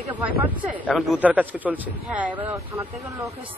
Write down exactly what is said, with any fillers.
ভয় পাচ্ছে। এখন কি উদ্ধার কাজ চলছে? হ্যাঁ, এবার থানা থেকে লোক